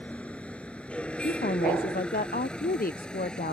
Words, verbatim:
Few farm races like that are clearly explored down.